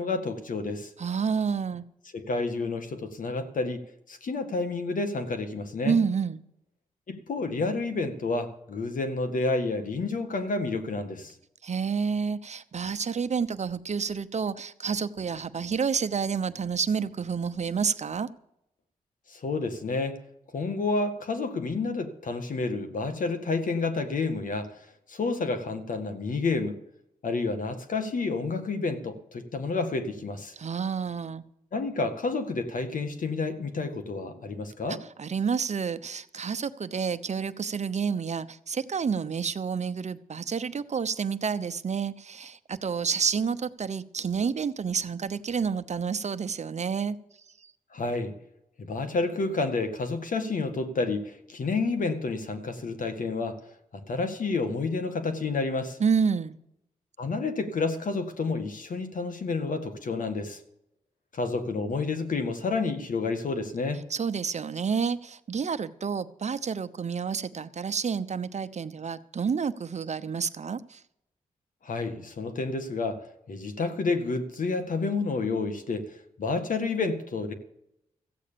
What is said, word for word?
のが特徴です。ああ。世界中の人とつながったり、好きなタイミングで参加できますうんうね。ん。一方、リアルイベントは偶然の出会いや臨場感が魅力なんです。へえ。バーチャルイベントが普及すると、家族や幅広い世代でも楽しめる工夫も増えますか？そうですね。今後は家族みんなで楽しめるバーチャル体験型ゲームや操作が簡単なミニゲーム、あるいは懐かしい音楽イベントといったものが増えていきます。あ何か家族で体験してみたい、みたいことはありますあ、か？あ、あります。家族で協力するゲームや世界の名所を巡るバーチャル旅行をしてみたいですね。あと、写真を撮ったり、記念イベントに参加できるのも楽しそうですよね。はい。バーチャル空間で家族写真を撮ったり、記念イベントに参加する体験は、新しい思い出の形になりまうす。ん。離れて暮らす家族とも一緒に楽しめるのが特徴なんです。家族の思い出作りもさらに広がりそうですね。そうですよね。リアルとバーチャルを組み合わせた新しいエンタメ体験ではどんな工夫がありますか？はい、その点ですが、え自宅でグッズや食べ物を用意して、バーチャルイベントと